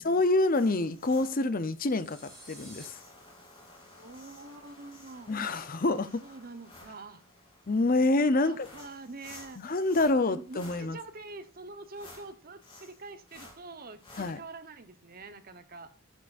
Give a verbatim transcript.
そういうのに移行するのにいちねんかかってるんです。ああ、そうなんだ。もうえー、なんか、まあね、なんだろうって思います。日常でその状況をずっと繰り返してると切はい。り替わらないんですね、なかなか。